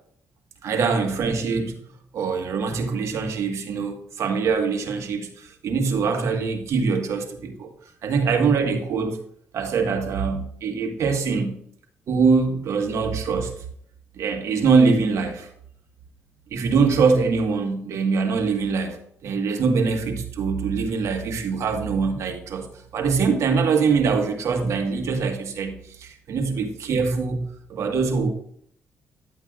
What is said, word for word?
either in friendships or in romantic relationships, you know, familiar relationships. You need to actually give your trust to people. I think I even read a quote that said that um, a, a person who does not trust then is not living life. If you don't trust anyone, then you are not living life. Then there's no benefit to, to living life if you have no one that you trust. But at the same time, that doesn't mean that we should trust blindly, just like you said. We need to be careful about those who